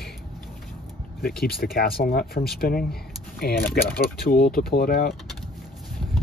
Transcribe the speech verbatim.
that keeps the castle nut from spinning. And I've got a hook tool to pull it out.